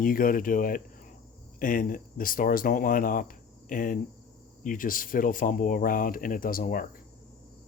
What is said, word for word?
You go to do it and the stars don't line up and you just fiddle fumble around and it doesn't work.